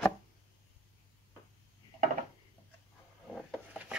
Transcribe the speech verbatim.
(no speech)